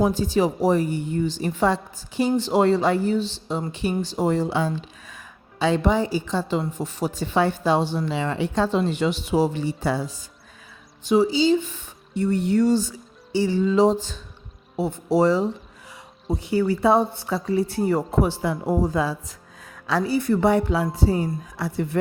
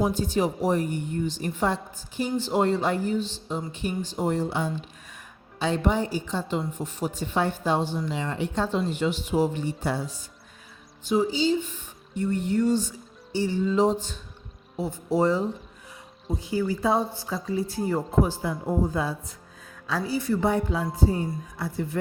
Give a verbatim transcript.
quantity of oil you use. In fact, King's oil, I use um King's oil, and I buy a carton for forty-five thousand naira. A carton is just twelve liters. So if you use a lot of oil, okay, without calculating your cost and all that, and if you buy plantain at a very